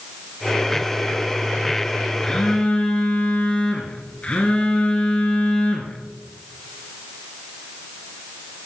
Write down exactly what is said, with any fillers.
(no speech)